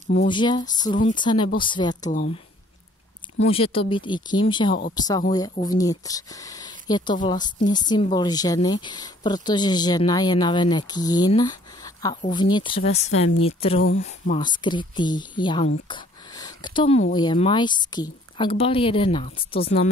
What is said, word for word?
Může slunce nebo světlo. Může to být i tím, že ho obsahuje uvnitř. Je to vlastně symbol ženy, protože žena je navenek yin a uvnitř ve svém nitru má skrytý yang. K tomu je majský Akbal jedenáct, to znamená